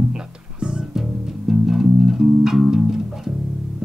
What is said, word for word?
なっております。